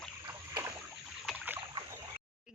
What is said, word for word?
(no speech)